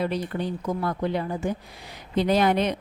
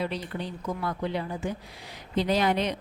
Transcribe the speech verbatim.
ഇവിടെ ഇരിക്കണ എനിക്കും ഉമ്മാക്കുമില്ലാണത്. പിന്നെ ഞാൻ